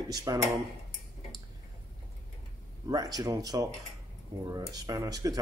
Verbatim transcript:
the spanner on, ratchet on top, or a spanner. It's good to